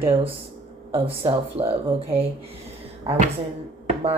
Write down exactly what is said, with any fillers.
dose of self-love, okay? I was in my